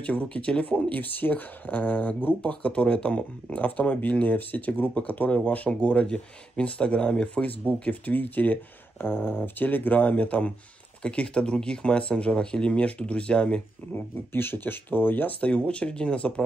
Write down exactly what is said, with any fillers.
в руки телефон, и в всех э, группах, которые там автомобильные, все те группы, которые в вашем городе, в Инстаграме, в Фейсбуке, в Твиттере, э, в Телеграме, там, в каких-то других мессенджерах или между друзьями, пишите, что я стою в очереди на заправке.